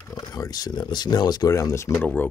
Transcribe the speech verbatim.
Oh, I already seen that. Let's see, now let's go down this middle row.